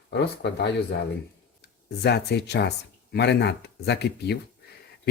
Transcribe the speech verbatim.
розкладаю зелень. За цей час маринад закипів.